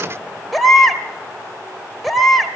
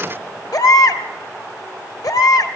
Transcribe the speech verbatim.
(no speech)